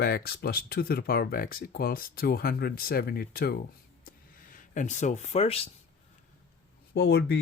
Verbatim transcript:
x plus two to the power of x equals two hundred seventy-two. And so first, what would be